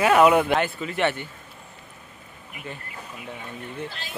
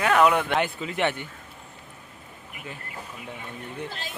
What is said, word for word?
அவ்வளோ hi குளிச்சாச்சு. Okay கொண்ட இது